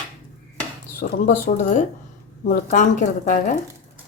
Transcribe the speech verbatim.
ரொம்ப சுடுது, உங்களுக்கு காமிக்கிறதுக்காக